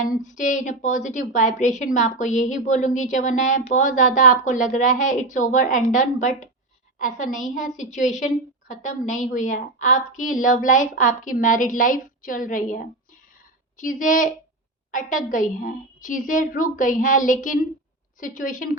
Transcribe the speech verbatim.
And stay in a positive vibration. मैं आपको यही बोलूँगी जमुना है, बहुत ज़्यादा आपको लग रहा है it's over and done, but ऐसा नहीं है, सिचुएशन ख़त्म नहीं हुई है। आपकी लव लाइफ, आपकी मैरिड लाइफ चल रही है, चीज़ें अटक गई हैं, चीज़ें रुक गई हैं, लेकिन सिचुएशन